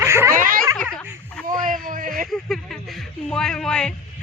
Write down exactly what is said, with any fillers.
মই মই মই মই